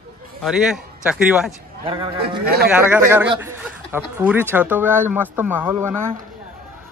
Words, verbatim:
और ये चक्रीवाज घर घर घर घर घर। अब पूरी छतों पे आज मस्त माहौल बना है।